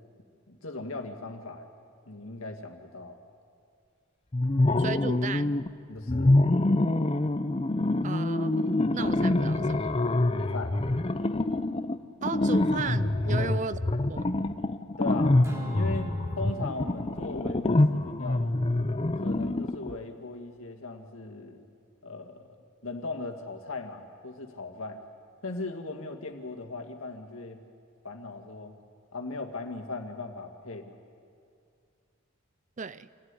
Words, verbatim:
这种料理方法你应该想不到。水煮蛋？不是。啊、呃，那我猜不到什么。煮饭。哦，煮饭，有有我有煮过。对啊，因为通常我们做微波食品料理，可能就是微波一些像是呃冷冻的炒菜嘛，或是炒饭。但是如果没有电锅的话，一般人就会烦恼说啊，没有白米饭没办法配。对。